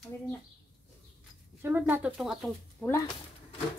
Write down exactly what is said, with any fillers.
Sunod na to itong atong pula.